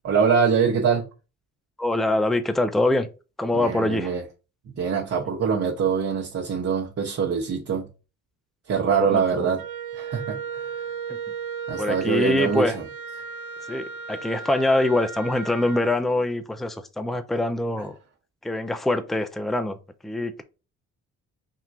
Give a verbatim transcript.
Hola, hola, Jair, ¿qué tal? Hola David, ¿qué tal? ¿Todo bien? ¿Cómo va por Bien, allí? hombre. Bien, acá por Colombia todo bien, está haciendo pues solecito. Qué raro, la Uf, verdad. Ha por estado aquí, lloviendo pues, mucho. sí, aquí en España igual estamos entrando en verano y pues eso, estamos esperando que venga fuerte este verano. Aquí